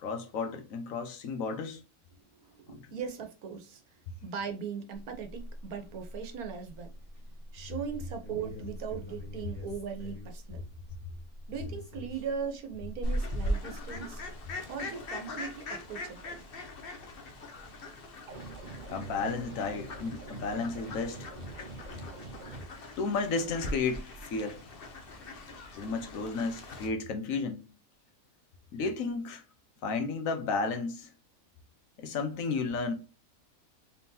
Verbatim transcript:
cross border and crossing borders? Yes, of course, by being empathetic but professional as well, showing support without getting overly personal. Do you think leaders should maintain a slight distance or be completely approachable? A balanced diet, a balance is best. Too much distance creates fear. Too much closeness creates confusion. Do you think finding the balance is something you learn